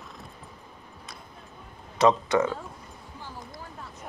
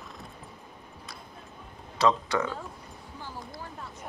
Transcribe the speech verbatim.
Doctor